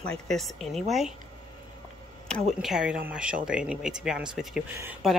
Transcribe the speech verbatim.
like this anyway. I wouldn't carry it on my shoulder anyway, to be honest with you. But